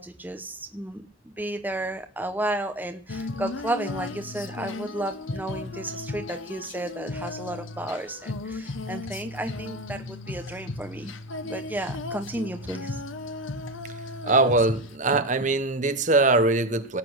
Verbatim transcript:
to just mm, be there a while and go clubbing. Like you said, I would love knowing this street that you said that has a lot of bars and and thing. I think that would be a dream for me. But yeah, continue, please. Oh well, I, I mean it's a really good place.